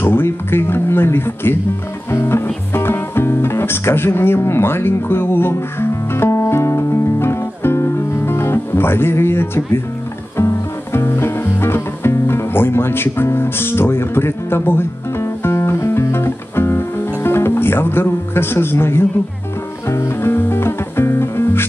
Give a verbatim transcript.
с улыбкой налегке. Скажи мне маленькую ложь, поверю я тебе. Мой мальчик, стоя пред тобой, я вдруг осознаю,